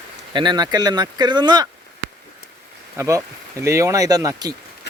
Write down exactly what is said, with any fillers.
എന്നെ നക്കല്ലേ, നക്കരുതെന്ന്. അപ്പോൾ ലിയോണ ഇതാ നക്കി.